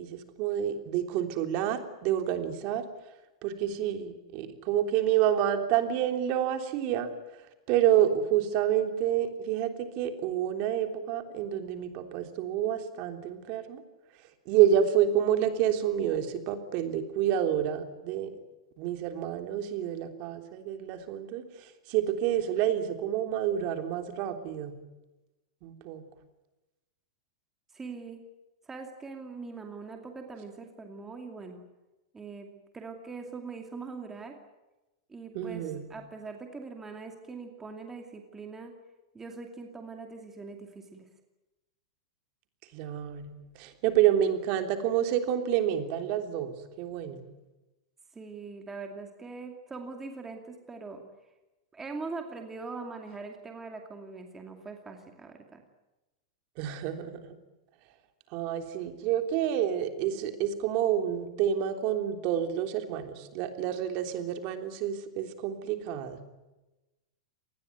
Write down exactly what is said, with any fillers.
Es como de, de controlar, de organizar, porque sí, como que mi mamá también lo hacía, pero justamente fíjate que hubo una época en donde mi papá estuvo bastante enfermo y ella fue como la que asumió ese papel de cuidadora de mis hermanos y de la casa y del asunto. Siento que eso la hizo como madurar más rápido, un poco. Sí, sabes que mi mamá una época también se enfermó y bueno, eh, creo que eso me hizo madurar y pues Ujú. a pesar de que mi hermana es quien impone la disciplina, yo soy quien toma las decisiones difíciles. Claro. No, pero me encanta cómo se complementan las dos. Qué bueno. Sí, la verdad es que somos diferentes, pero hemos aprendido a manejar el tema de la convivencia, no fue fácil, la verdad. Ay, sí, creo que es, es como un tema con todos los hermanos. La, la relación de hermanos es, es complicada.